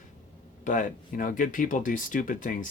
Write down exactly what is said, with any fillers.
But, you know, good people do stupid things